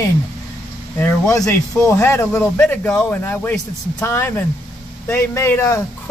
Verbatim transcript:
There was a full head a little bit ago, and I wasted some time, and they made a quick